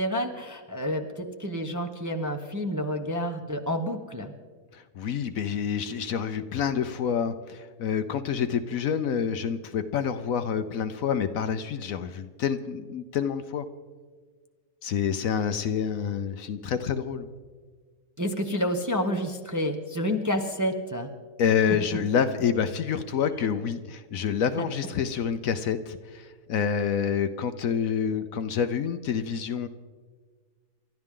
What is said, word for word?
général, heu, peut-être que les gens qui aiment un film le regardent en boucle. Oui, beh, je l'ai je l'ai revu plein de fois. Heu, quand j'étais plus jeune, heu, je ne pouvais pas le revoir, heu, plein de fois, mais par la suite, j'ai revu tel tellement de fois. C'est c'est un c'est un film très, très drôle. Est-ce que tu l'as aussi enregistré sur une cassette? Heu, je l'av et bah, figure-toi que oui, je l'avais enregistré sur une cassette, heu, quand, heu, quand j'avais eu une télévision